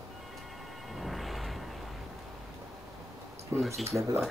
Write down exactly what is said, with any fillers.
Let's just level up.